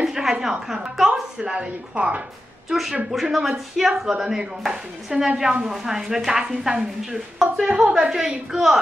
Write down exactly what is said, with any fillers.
其实还挺好看的，高起来了一块儿，就是不是那么贴合的那种皮。现在这样子好像一个夹心三明治。最后的这一个